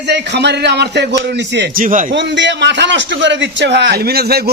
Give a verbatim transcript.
যে খামারিরা আমার থেকে গরু নিছে জি ভাই ফোন দিয়ে মাথা নষ্ট করে দিচ্ছে ভাই।